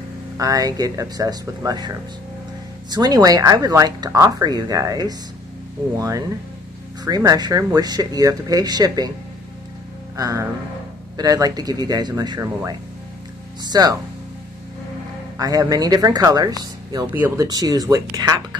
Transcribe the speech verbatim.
I get obsessed with mushrooms. So anyway, I would like to offer you guys one free mushroom with ship. You have to pay shipping, um, but I'd like to give you guys a mushroom away. So I have many different colors. You'll be able to choose what cap